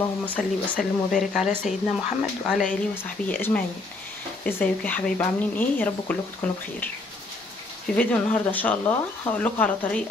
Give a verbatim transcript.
اللهم صل وسلم وبارك على سيدنا محمد وعلى اله وصحبه اجمعين. ازيكم يا حبايبي، عاملين ايه؟ يا رب كلكم تكونوا بخير. في فيديو النهارده ان شاء الله هقول لكم على طريقه